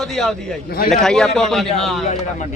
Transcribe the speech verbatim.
ਲਿਖਾਈ ਆਪੋ ਆਪਣੀ